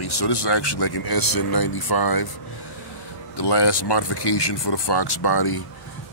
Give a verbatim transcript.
So this is actually like an S N ninety-five, the last modification for the Fox body.